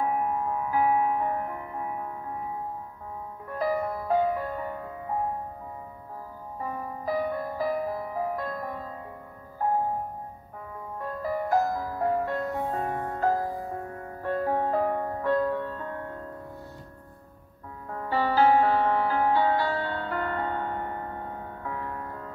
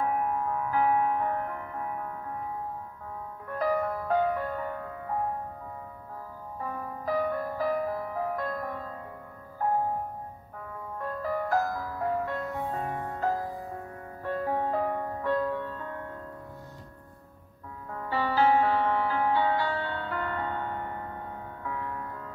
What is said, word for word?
(no speech)